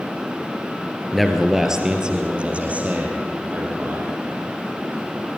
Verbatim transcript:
Nevertheless, the incident was, as I say,